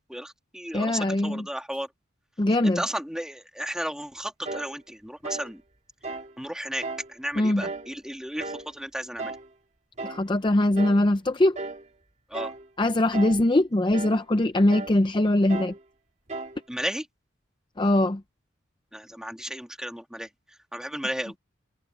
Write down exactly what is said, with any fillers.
ويا اختي يا راسك ايوه. تصور ده حوار. انت جامد. اصلا ن- احنا لو نخطط انا وانت نروح مثلا، نروح هناك هنعمل ايه بقى؟ امم ايه ال- ايه ال- إيه الخطوات اللي انت عايز نعملها؟ الخطوات اللي احنا عايزين نعملها في طوكيو، اه. عايزة اروح ديزني وعايزة اروح كل الاماكن الحلوة اللي هناك. الملاهي. اه. لا، ما عنديش اي مشكله نروح ملاهي، انا بحب الملاهي قوي.